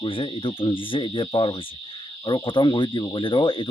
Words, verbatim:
কৰিছে এইটো পুঞ্জিছে এতিয়া পাৰ হৈছে আৰু খতম কৰি দিব ক'লে তো এইটো